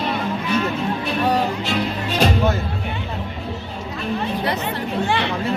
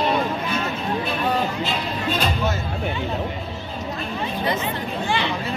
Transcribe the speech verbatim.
(no speech)